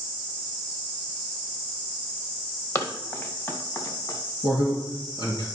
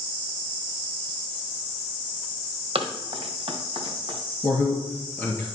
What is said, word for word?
For who? Okay.